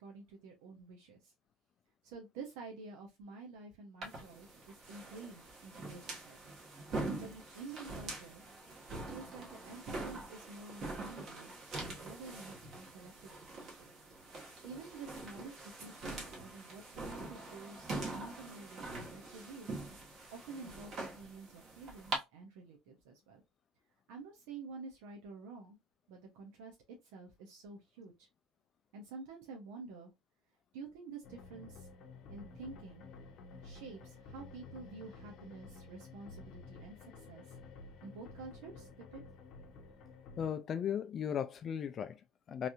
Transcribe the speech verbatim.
according to their own wishes. So this idea of my life and my choice is ingrained into their society. But in Indian culture, it feels like the emphasis is more on individuals rather than on collectivism. Even in the smallest decisions, whether what kind of goals individuals produce, often involve opinions of parents and relatives as well. I'm not saying one is right or wrong, but the contrast itself is so huge. And sometimes I wonder, do you think this difference in thinking shapes how people view happiness, responsibility, and success in both cultures, Vipin? Uh, Tanvir, you're absolutely right. And I